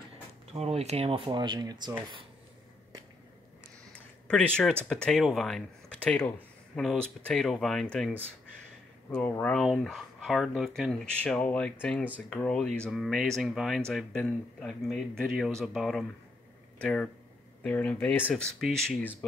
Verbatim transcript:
Totally camouflaging itself. Pretty sure it's a potato vine. Potato, one of those potato vine things. Little round, hard-looking shell-like things that grow these amazing vines. I've been, I've made videos about them. They're, they're an invasive species, but